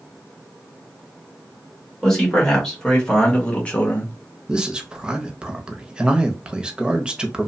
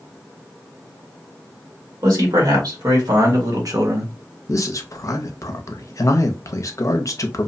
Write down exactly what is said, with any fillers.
Was he perhaps very fond of little children? This is private property, and I have placed guards to prevent